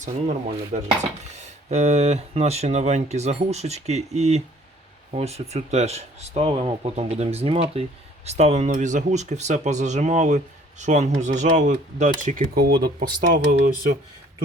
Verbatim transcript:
Це ну, нормально держиться. Е, Наші новенькі заглушечки і ось оцю теж ставимо, потім будемо знімати. Ставимо нові заглушки, все позажимали, шлангу зажали, датчики колодок поставили. Ось.